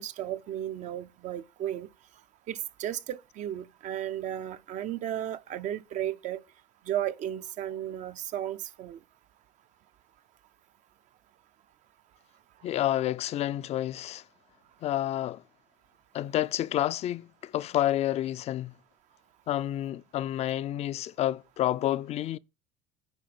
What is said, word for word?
Stop Me Now by Queen. It's just a pure and uh, unadulterated joy in some uh, songs form. Yeah, excellent choice. Uh, that's a classic uh, for a reason. Um, uh, mine is uh, probably